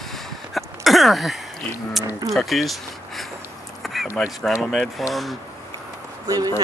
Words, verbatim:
Eating cookies that Mike's grandma made for him.